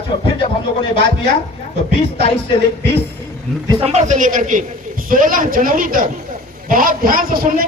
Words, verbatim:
फिर जब हम लोगों ने बात किया तो बीस तारीख से बीस दिसंबर से लेकर के सोलह जनवरी तक बहुत ध्यान से सुनने